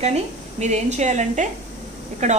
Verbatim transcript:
కానీ మీరు ఏం చేయాలంటే ఇక్కడ